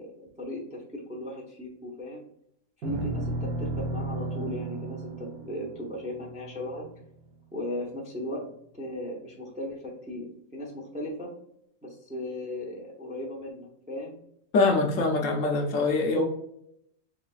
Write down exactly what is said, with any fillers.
طريقة تفكير كل واحد فيكم، فاهم؟ في في ناس انت بتركب معاها على طول، يعني في ناس انت ب- بتبقى شايفها ان هي شبهك، وفي نفس الوقت آه، مش مختلفة كتير. في ناس مختلفة بس آه، قريبة منك، فاهم؟ فاهمك فاهمك عامة، فهي